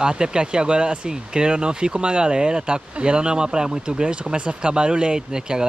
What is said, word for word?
Até porque aqui agora, assim, querendo ou não, fica uma galera, tá? E ela não é uma praia muito grande, então começa a ficar barulhento, né? Que a galera